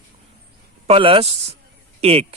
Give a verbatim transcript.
Plus एक।